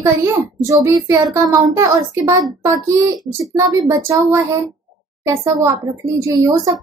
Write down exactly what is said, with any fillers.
करिए जो भी फेयर का अमाउंट है, और इसके बाद बाकी जितना भी बचा हुआ है पैसा वो आप रख लीजिए। ये हो सकता